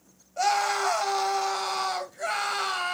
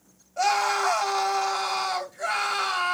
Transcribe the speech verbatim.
(no speech)